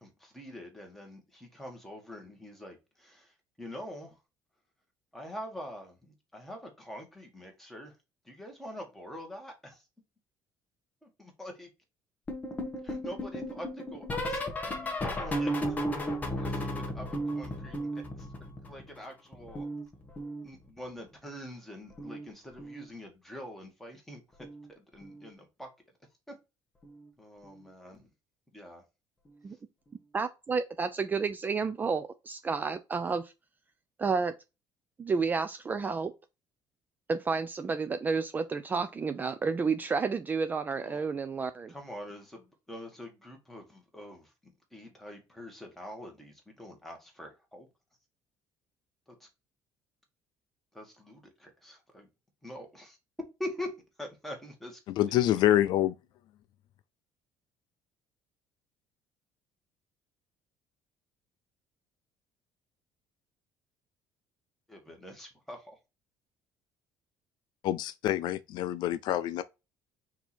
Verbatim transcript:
completed, and then he comes over and he's like, you know, I have a I have a concrete mixer. Do you guys want to borrow that? Like, nobody thought to go ask him if he would have a concrete mixer, like an actual one that turns, and like instead of using a drill and fighting with it in, in a bucket. Oh man, yeah. That's like that's a good example, Scott, of uh, do we ask for help and find somebody that knows what they're talking about, or do we try to do it on our own and learn? Come on, it's a it's a group of of A-type personalities. We don't ask for help. That's that's ludicrous. Like, no. I'm just But this is a very old. given as well. Old saying, right? And everybody probably knows.